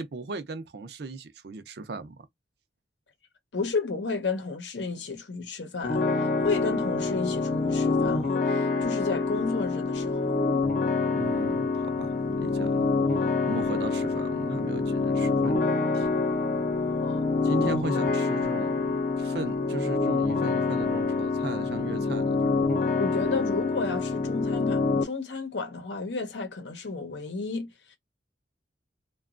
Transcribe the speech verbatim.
不会跟同事一起出去吃饭吗？不是不会跟同事一起出去吃饭，会跟同事一起出去吃饭啊，就是在工作日的时候。好吧，理解了。我们回到吃饭，我们还没有解决吃饭的问题。哦，今天会想吃这种份，就是这种一份一份的这种炒菜，像粤菜的这种。我觉得如果要是中餐馆，中餐馆的话，粤菜可能是我唯一